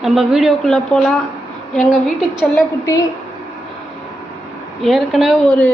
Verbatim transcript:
நம்ம வீடியோக்குள்ளே போகலாம். எங்கள் வீட்டு செல்லக்குட்டி ஏற்கனவே ஒரு